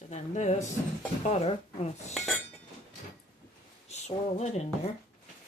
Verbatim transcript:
And then this butter, I'm going to swirl it in there.